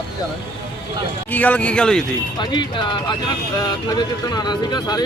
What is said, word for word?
ਕੀ ਗੱਲ ਕੀ ਗੱਲ ਹੋਈ ਸੀ ਭਾਜੀ? ਅੱਜ ਨਾ ਨਗਰ ਕੀਰਤਨ ਆਣਾ ਸੀਗਾ, ਸਾਰੇ